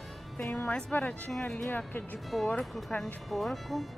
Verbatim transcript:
Tem o mais baratinho ali, ó, que é de porco, carne de porco.